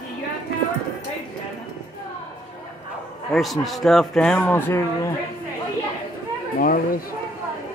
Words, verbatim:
There's some stuffed animals here, yeah. Marvelous.